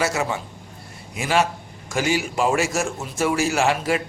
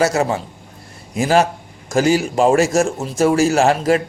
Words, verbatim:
क्रमांक हिना खलील बावडेकर, उंचवडी लहान गट